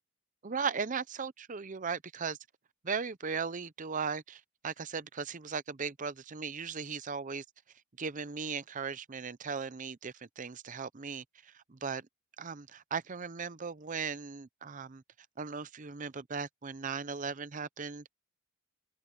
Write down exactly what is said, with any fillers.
Right, and that's so true, you're right, because very rarely do I like I said, because he was like a big brother to me, usually he's always giving me encouragement and telling me different things to help me, but, um, I can remember when, um I don't know if you remember back when nine eleven happened.